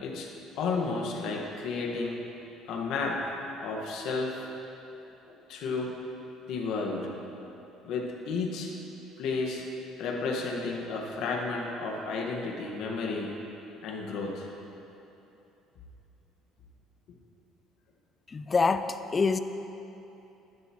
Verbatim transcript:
It's almost like creating a map of self through the world, with each place representing a fragment of identity, memory, and growth. That is